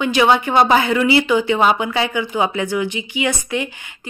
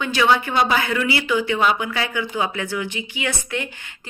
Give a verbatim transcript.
पण जेव्हा केव्हा बाहेरून येतो तेव्हा आपण काय करतो, आपल्याजवळ जी की असते ती